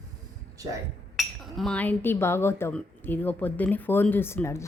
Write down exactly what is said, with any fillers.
చాయ్. మా ఇంటి భాగవతం. ఇదిగో పొద్దున్నే ఫోన్ చూస్తున్నాడు.